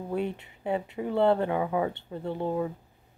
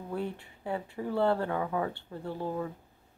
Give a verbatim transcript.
We have true love in our hearts for the Lord.